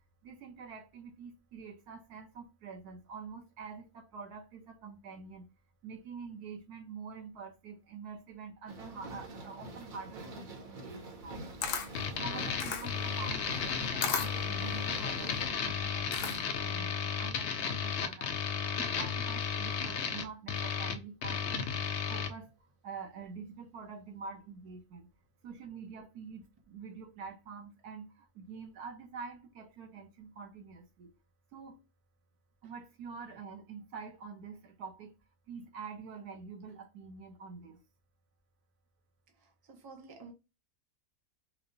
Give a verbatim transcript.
This interactivity creates a sense of presence, almost as if the product is a companion, making engagement more immersive, immersive and other ha- uh, often harder to engage without. However, the most profound change is that this ability to participate interactively is unique. Unlike modern products, which optimize pace or do not necessarily foster focus, uh, uh, digital product demand engagement. Social media feeds, video platforms, and games are designed to capture attention continuously. So, what's your uh, insight on this topic? Please add your valuable opinion on this. So, firstly,